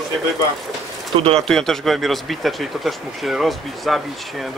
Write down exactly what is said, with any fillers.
Nie bywa. Tu dolatują też gołębie rozbite, czyli to też mógł się rozbić, zabić.